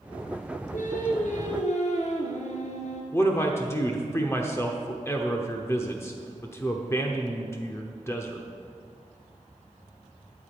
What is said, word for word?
What have I to do to free myself forever of your visits, but to abandon you to your desert?